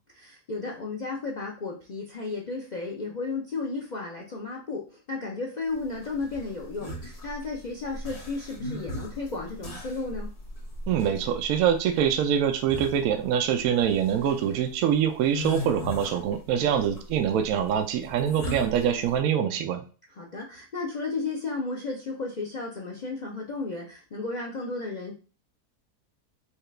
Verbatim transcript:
有的，我们家会把果皮、菜叶堆肥，也会用旧衣服啊来做抹布，那感觉废物呢都能变得有用。那在学校、社区是不是也能推广这种思路呢？嗯，没错，学校既可以设置一个厨余堆肥点，那社区呢也能够组织旧衣回收或者环保手工，那这样子既能够减少垃圾，还能够培养大家循环利用的习惯。好的，那除了这些项目，社区或学校怎么宣传和动员，能够让更多的人